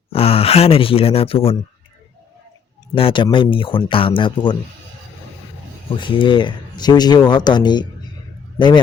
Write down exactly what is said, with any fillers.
อ่าห้านาทีแล้วนะครับทุกคนน่าจะไม่มีคนตามนะครับทุกคนโอเคชิวๆครับตอนนี้ได้